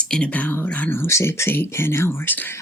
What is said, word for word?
in about, I don't know, six, eight, ten hours.